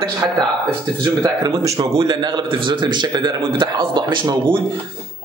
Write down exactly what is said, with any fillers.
حتى التلفزيون بتاعك الريموت مش موجود، لان اغلب التلفزيونات اللي بالشكل ده الريموت بتاعها اصبح مش موجود.